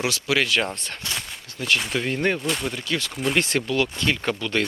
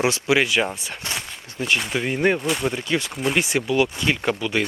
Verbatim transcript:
розпоряджався. Значить, до війни в Петриківському лісі було кілька будинків.